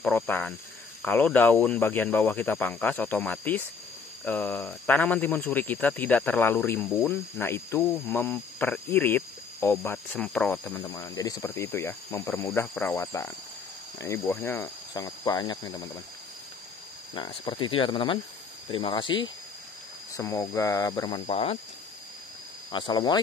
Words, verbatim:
perotan. Kalau daun bagian bawah kita pangkas, otomatis eh, tanaman timun suri kita tidak terlalu rimbun. Nah itu memperirit obat semprot teman-teman. Jadi seperti itu ya, mempermudah perawatan. Nah ini buahnya sangat banyak nih teman-teman. Nah seperti itu ya teman-teman. Terima kasih. Semoga bermanfaat. Assalamualaikum.